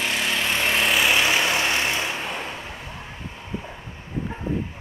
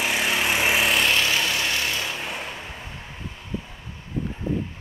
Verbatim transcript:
(no speech)